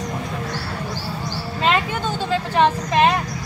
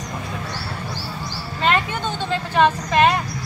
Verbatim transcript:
मैं क्यों दूँ तुम्हें पचास रुपए?